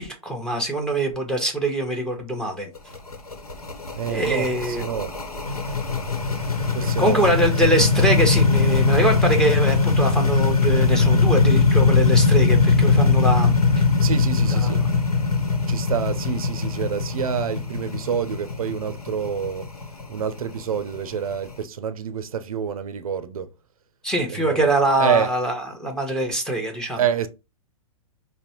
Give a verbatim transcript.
Ecco, ma secondo me può darsi pure che io mi ricordo male. Eh, e... no, comunque quella del, delle streghe, sì, me la ricordo, pare che appunto la fanno, ne sono due addirittura quelle delle streghe, perché fanno la... Sì, sì, sì, la... sì, sì. Ci sta, sì, sì, sì, c'era sia il primo episodio che poi un altro, un altro episodio dove c'era il personaggio di questa Fiona, mi ricordo. Sì, Fiona, eh, che era la, eh, la, la madre delle streghe, diciamo. Eh,